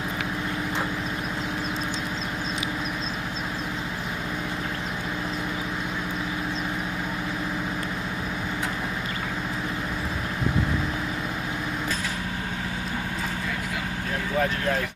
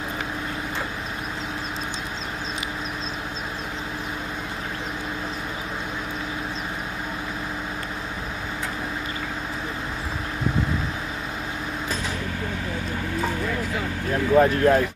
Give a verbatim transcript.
I'm glad you guys